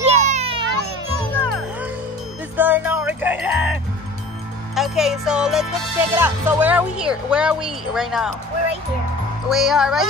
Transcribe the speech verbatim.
Yay! This doesn't know Ricardo. Okay, so let's go check it out. So where are we here? Where are we right now? We're right here. We are right